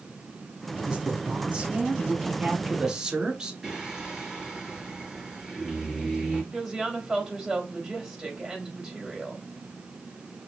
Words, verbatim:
Is the Bosnian looking after the Serbs? Ilziana felt herself logistic and material.